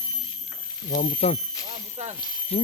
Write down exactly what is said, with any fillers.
Rambutan. Rambutan. Hı?